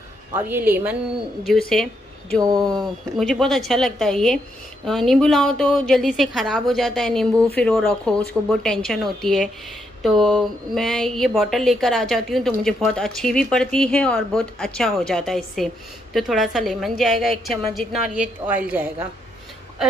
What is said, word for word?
और ये lemon juice है जो मुझे बहुत अच्छा लगता है। ये नींबू लाओ तो जल्दी से ख़राब हो जाता है नींबू, फिर वो रखो उसको बहुत टेंशन होती है। तो मैं ये बॉटल लेकर आ जाती हूँ तो मुझे बहुत अच्छी भी पड़ती है और बहुत अच्छा हो जाता है इससे। तो थोड़ा सा लेमन जाएगा एक चम्मच जितना और ये ऑयल जाएगा।